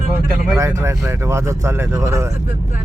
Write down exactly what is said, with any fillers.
Right right right वाजत चाललंय बरोबर.